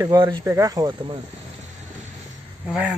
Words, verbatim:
Chegou a hora de pegar a rota, mano. Vai,